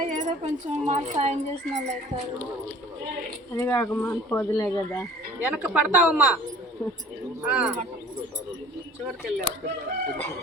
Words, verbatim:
ఏదో కొంచెం మాకు సాయం చేసిన వాళ్ళు అవుతారు. అది కాకమ్మా పొదలే కదా వెనక పడతావమ్మా చివరికి వెళ్ళావు.